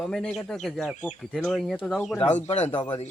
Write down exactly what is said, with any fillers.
તમે નહીં કહેતો કે કોક કીધેલો અહીંયા તો જવું પડે જવું પડે ને તો પછી